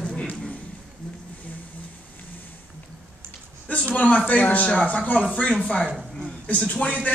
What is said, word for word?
This is one of my favorite wow. shots. I call it Freedom Fighter. It's the twentieth